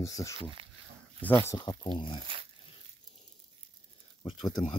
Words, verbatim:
Засушу. Засуха полная. Может, в этом году